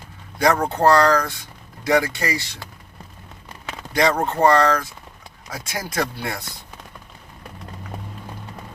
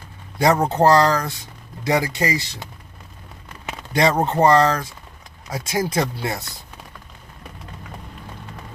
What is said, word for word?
That requires dedication. That requires attentiveness.